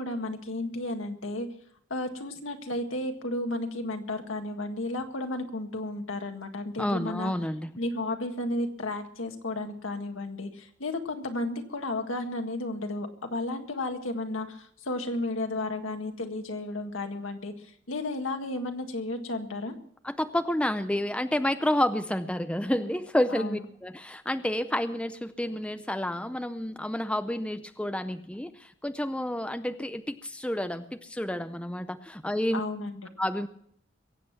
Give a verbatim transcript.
కూడా మనకేంటి అనంటే ఆహ్, చూసినట్లయితే ఇప్పుడు మనకి మెంటార్ కానివ్వండి, ఇలా కూడా మనకు ఉంటూ ఉంటారనమాట. అంటే ఇప్పుడు అవును. మన అవునండి. నీ హాబీస్ అనేది ట్రాక్ చేసుకోవడానికి కానివ్వండి, లేదా కొంతమందికి కూడా అవగాహన అనేది ఉండదు. అలాంటి వాళ్ళకేమన్నా సోషల్ మీడియా ద్వారా గానీ తెలియజేయడం కానివ్వండి, లేదా ఇలాగ ఏమన్నా చేయొచ్చంటారా? ఆ! తప్పకుండా అండి. అంటే మైక్రో హాబీస్ అంటారు గదండీ! సోషల్ అవును. మీడియా. అంటే ఐదు మినిట్స్, పదిహేను మినిట్స్ అలా మనం ఆహ్, మన హాబీని నేర్చుకోవడానికి కొంచెము అంటే ట్రి టిక్స్ చూడడం, టిప్స్ చూడడం అన్నమాట. ఆహ్, ఏం అవునండి. హాబీ